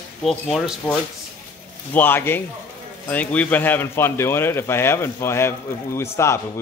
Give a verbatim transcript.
Wolf Motorsports vlogging. I think we've been having fun doing it. If I haven't, if we would stop. If we